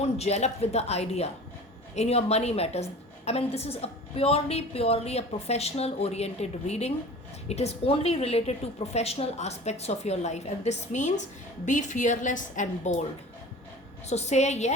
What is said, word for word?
don't gel up with the idea in your money matters. I mean, this is a purely, purely a professional oriented reading. It is only related to professional aspects of your life. And this means be fearless and bold. So say yes.